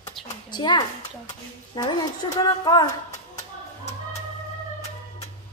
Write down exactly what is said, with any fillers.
Cihan, nanti maju coba nak